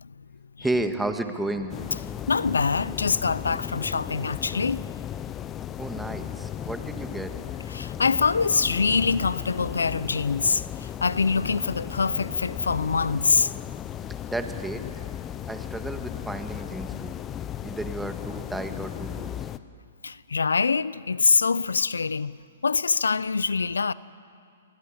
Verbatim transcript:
Hey, how's it going? Not bad. Just got back from shopping actually. Oh, nice. What did you get? I found this really comfortable pair of jeans. I've been looking for the perfect fit for months. That's great. I struggle with finding jeans too. Either you are too tight or too loose. Right? It's so frustrating. What's your style usually like?